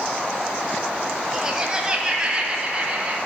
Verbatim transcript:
(no speech)